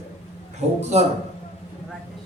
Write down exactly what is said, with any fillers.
ठोकर